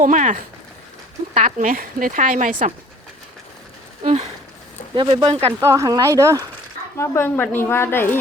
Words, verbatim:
โอมาตัดไหมในไทยไม่สับเดี๋ยวไปเบิ่งกันต่อข้างในเด้อมาเบิ่งบัดนี้ว่าได้